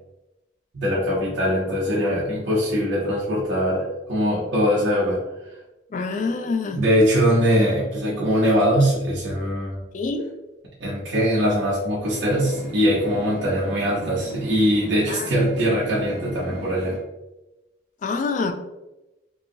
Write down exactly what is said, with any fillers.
de la capital, entonces sería imposible transportar como toda esa agua. Ah, De hecho, donde pues, hay como nevados es en, ¿y? ¿en qué? En las zonas como costeras y hay como montañas muy altas y de hecho es tier- tierra caliente también por allá. Ah,